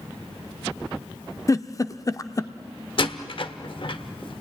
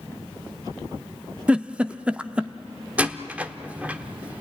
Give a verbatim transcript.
(no speech)